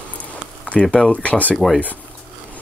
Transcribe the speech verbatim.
the Abel Classic Wave.